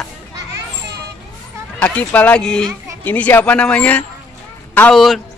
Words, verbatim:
Akifa lagi. Ini siapa namanya? Aul.